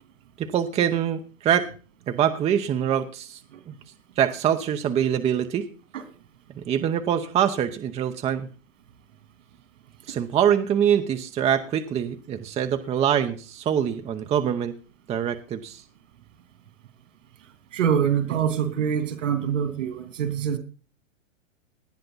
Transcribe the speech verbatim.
People can track evacuation routes, check shelters availability, and even report hazards in real time. It's empowering communities to act quickly instead of relying solely on government directives. True, and it also creates accountability when citizens